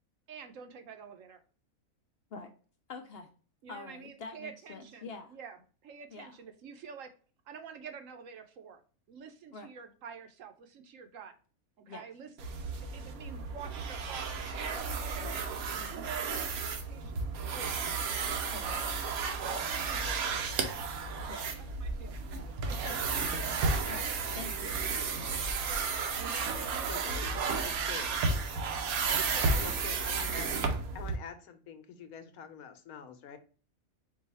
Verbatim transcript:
and don't take that elevator. Right. Okay. You know All what right. I mean? That pay attention. Sense. Yeah. Yeah. Pay attention. Yeah. If you feel like, I don't want to get on an elevator four, listen right. to your higher self. Listen to your gut. Okay? Yes. Listen. It means walk your I want to add something because you guys are talking about smells, right?